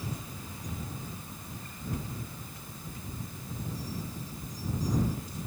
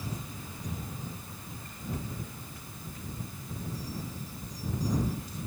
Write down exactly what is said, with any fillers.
(no speech)